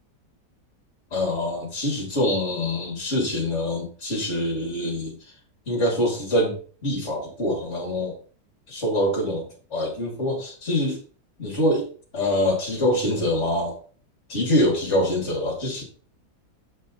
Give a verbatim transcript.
呃，其实这种事情呢，其实应该说是在立法的过程当中受到各种阻碍。就是说，其实你说呃提高刑责吗？的确有提高刑责啊，就是